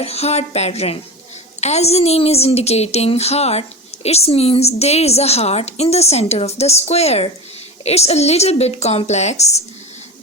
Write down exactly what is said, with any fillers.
heart pattern. As the name is indicating heart, it means there is a heart in the center of the square. It's a little bit complex.